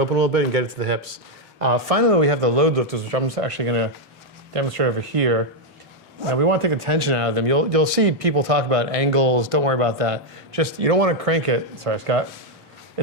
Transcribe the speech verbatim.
Open a little bit and get it to the hips. Uh, finally, we have the load lifters, which I'm actually going to demonstrate over here. Now, we want to take the tension out of them. You'll, you'll see people talk about angles. Don't worry about that. Just, you don't want to crank it. Sorry, Scott.